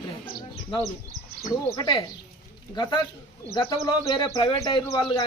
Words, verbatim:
ఇప్పుడు ఒకటే గత గతంలో వేరే ప్రైవేట్ డైరీ వాళ్ళు